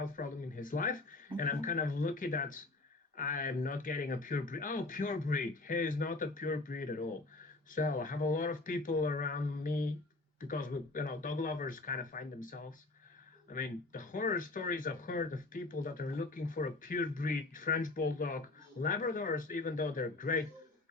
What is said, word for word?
health problem in his life, mm-hmm. and I'm kind of lucky that I'm not getting a pure breed. Oh, pure breed. He is not a pure breed at all. So I have a lot of people around me because we, you know, dog lovers kind of find themselves. I mean, the horror stories I've heard of people that are looking for a pure breed French Bulldog, Labradors, even though they're great,